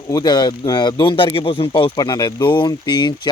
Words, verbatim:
उद्या दोन तारखेपासून पाऊस पडणार आहे. दोन तीन चार